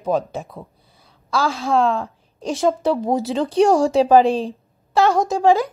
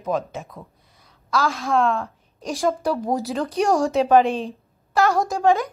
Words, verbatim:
পথ দেখো। আহা, এসব তো বুজরুকিও হতে পারে। তা হতে পারে।